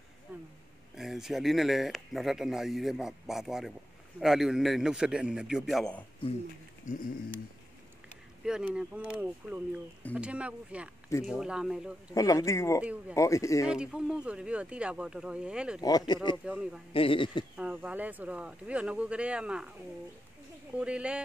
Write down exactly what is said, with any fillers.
အဲဆရာလေးနဲ့လည်းနောက်ထပ်တနာရီထဲမှာပါသွားတယ်ပေါ့အဲ့ဒါလေးကိုနည်းနည်းနှုတ်ဆက်တဲ့အနေနဲ့ပြောပြပါအောင်อืมอืมပြောနေနေဘုံဘုံကိုခုလိုမျိုးမထင်မှတ်ဘူးဗျဒီကိုလာမယ်လို့ဟုတ်လားမသိဘူးပေါ့ဟောအေးအဲဒီဘုံဘုံဆိုတပြည့်တော့သိတာပေါ့တော်တော်ရဲလို့တော်တော်ပြောမိပါတယ်အဲဘာလဲဆိုတော့တပြည့်တော့ငကိုကလေးကမှဟိုကိုတွေလဲ